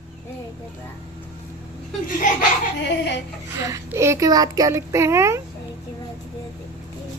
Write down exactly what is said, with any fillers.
एक ही बात क्या लिखते हैं? एक ही बात क्या लिखते हैं?